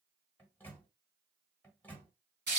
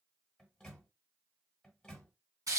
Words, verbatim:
(no speech)